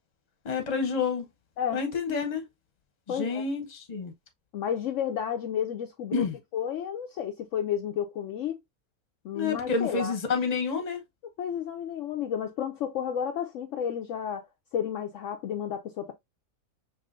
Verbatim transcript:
É pra enjoo. É, Vai entender, né? pois é. Gente. Mas de verdade mesmo descobrir o que foi, eu não sei se foi mesmo que eu comi, É mas porque não sei fez lá. exame nenhum, né? Não fez exame nenhum, amiga, mas pronto-socorro agora tá assim, para eles já serem mais rápido e mandar a pessoa